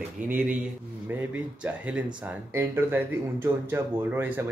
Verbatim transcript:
ही नहीं रही है। मैं भी जाहिल इंसान इंट्रो ऊंचा ऊंचा बोल रहा हूँ ये सब